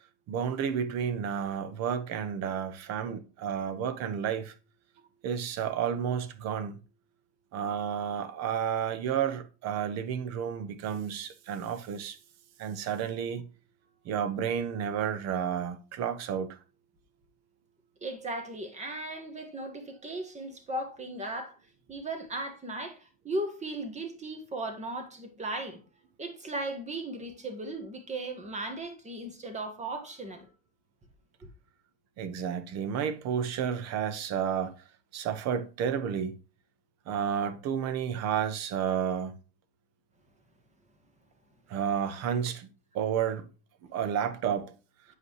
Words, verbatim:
boundary between uh, work and uh, fam uh, work and life is uh, almost gone. Uh, uh, your uh, living room becomes an office, and suddenly your brain never uh, clocks out. Exactly. And with notifications popping up even at night, you feel guilty for not replying. It's like being reachable became mandatory instead of optional. Exactly. My posture has uh, suffered terribly. Uh, too many hours uh, uh, hunched over a laptop.